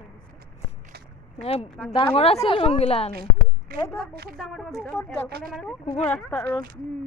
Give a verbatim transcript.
ডাঙৰ আছিল ৰুমগিলা আনি এইবিলাক বহুত ডাঙৰ ডাঙৰ ভিতৰত মানে কুকুৰ ৰাস্তা